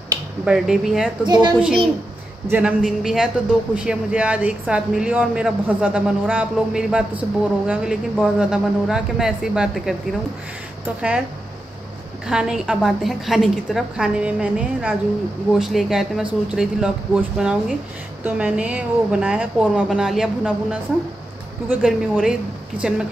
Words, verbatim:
Birthday भी है तो दो खुशी, जन्मदिन भी है तो दो खुशियाँ मुझे आज एक साथ मिली और मेरा बहुत ज़्यादा मन हो रहा है। आप लोग मेरी बातों से बोर हो गए लेकिन बहुत ज़्यादा मन हो रहा है कि मैं ऐसी बातें करती रहूँ। तो खैर खाने अब आते हैं खाने की तरफ। खाने में मैंने राजू गोश्त लेके आए थे, मैं सोच रही थी लौकी गोश्त बनाऊँगी तो मैंने वो बनाया है, कौरमा बना लिया भुना भुना सा, क्योंकि गर्मी हो रही किचन में